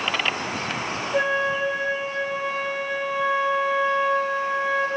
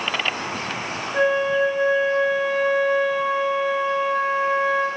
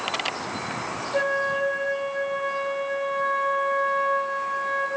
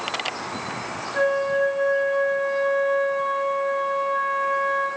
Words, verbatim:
(no speech)